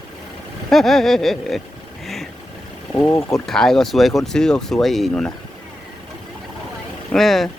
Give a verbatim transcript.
โอ้คนขายก็สวยคนซื้อก็สวยอีกนู่นนะเออ